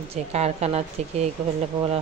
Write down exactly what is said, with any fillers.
যে কারখানার থেকে এগুলো